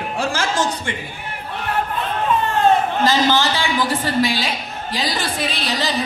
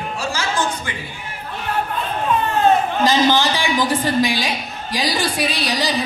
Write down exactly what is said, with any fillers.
ಅವ್ರ ಮಾತು ಮುಗಿಸ್ಬಿಡ್ಲಿ. ನಾನು ಮಾತಾಡಿ ಮುಗಿಸಿದ ಮೇಲೆ ಎಲ್ಲರೂ ಸೇರಿ ಎಲ್ಲರ